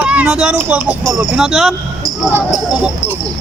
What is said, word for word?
বিনোদন উপভোগ করবো, বিনোদন উপভোগ করবো।